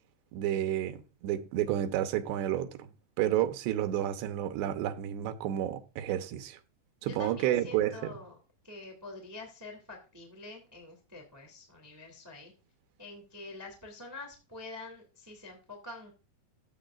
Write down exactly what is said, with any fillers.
de, de- de conectarse con el otro, pero si los dos hacen lo- la- las mismas como ejercicio. Yo Supongo también que puede ser. siento que podría ser factible en este pues universo ahí, en que las personas puedan, si se enfocan